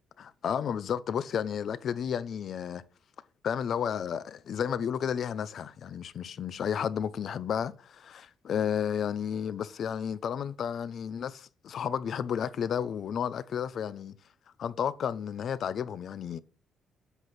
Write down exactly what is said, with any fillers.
آه، ما بالضبط. بُص، يعني الأكلة دي يعني آه، فاهم اللي هو زي ما بيقولوا كده ليها ناسها، يعني مش مش مش أي حد ممكن يحبها. آآ يعني بس يعني طالما أنت يعني الناس صحابك بيحبوا الأكل ده ونوع الأكل ده، فيعني هنتوقع إن إن هي تعجبهم يعني.